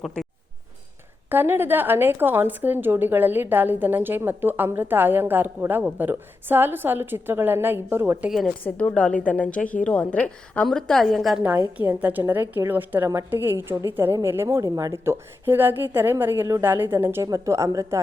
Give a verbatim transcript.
ಕೊಟ್ಟಿದ್ದಾರೆ. ಕನ್ನಡದ ಅನೇಕ ಆನ್ಸ್ಕ್ರೀನ್ ಜೋಡಿಗಳಲ್ಲಿ ಡಾಲಿ ಧನಂಜಯ್ ಮತ್ತು ಅಮೃತ ಅಯ್ಯಂಗಾರ್ ಕೂಡ ಒಬ್ಬರು. ಸಾಲು ಸಾಲು ಚಿತ್ರಗಳನ್ನು ಇಬ್ಬರು ಒಟ್ಟಿಗೆ ನಟಿಸಿದ್ದು ಡಾಲಿ ಧನಂಜಯ್ ಹೀರೋ ಅಂದರೆ ಅಮೃತ ಅಯ್ಯಂಗಾರ್ ನಾಯಕಿ ಅಂತ ಜನರೇ ಕೇಳುವಷ್ಟರ ಮಟ್ಟಿಗೆ ಈ ಜೋಡಿ ತೆರೆ ಮೇಲೆ ಮೋಡಿ ಮಾಡಿತ್ತು. ಹೀಗಾಗಿ ತೆರೆಮರೆಯಲ್ಲೂ ಡಾಲಿ ಧನಂಜಯ್ ಮತ್ತು ಅಮೃತ